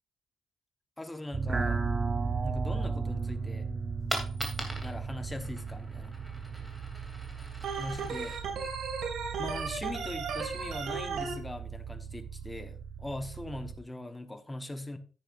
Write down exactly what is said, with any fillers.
あ、そうそう、なんか、なんかどんなことについてなら話しやすいですかみたいな話で、まあ趣味といった趣味はないんですが、みたいな感じで来て、ああ、そうなんですか、じゃあなんか話しやすい